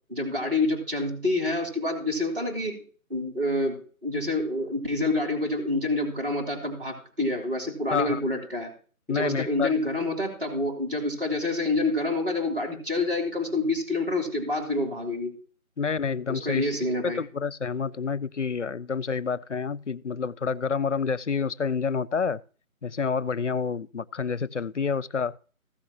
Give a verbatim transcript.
जब गाड़ी जब चलती है उसके बाद जैसे होता ना कि जैसे डीजल गाड़ियों का जब इंजन जब गर्म होता है तब भागती है, वैसे पुरानी वाली बुलेट का है, जब उसका इंजन गर्म होता है तब वो, जब उसका जैसे जैसे इंजन गर्म होगा, जब वो गाड़ी चल जाएगी कम से कम बीस किलोमीटर, उसके बाद फिर वो भागेगी। नहीं नहीं एकदम सही, ये सीन है भाई। तो पूरा सहमत हूँ मैं, क्योंकि एकदम सही बात कहें आप कि मतलब थोड़ा गरम वरम जैसे ही उसका इंजन होता है, जैसे और बढ़िया वो मक्खन जैसे चलती है उसका,